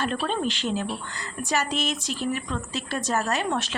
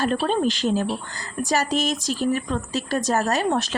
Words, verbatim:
ভালো করে মিশিয়ে নেব যাতে চিকেনের প্রত্যেকটা জায়গায় মশলা